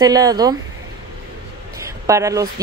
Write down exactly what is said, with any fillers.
este lado para los